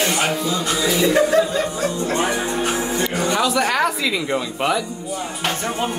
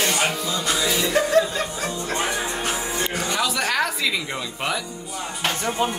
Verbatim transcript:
How's the ass eating going, bud?